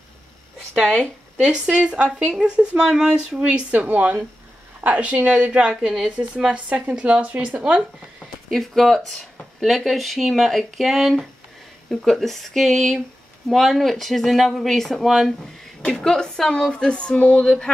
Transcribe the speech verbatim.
stay. This is, I think this is my most recent one. Actually no, the dragon is. This is my second to last recent one. You've got Lego Shima again. You've got the ski one, which is another recent one. You've got some of the smaller